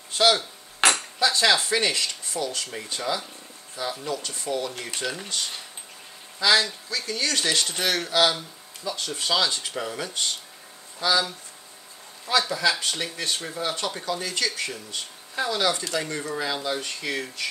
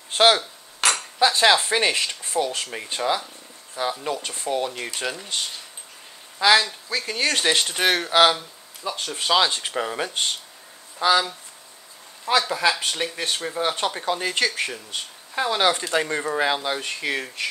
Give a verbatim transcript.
So that's our finished false meter, uh, zero to four newtons, and we can use this to do um, lots of science experiments. Um, I'd perhaps link this with a topic on the Egyptians. How on earth did they move around those huge